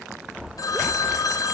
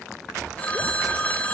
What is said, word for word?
(no speech)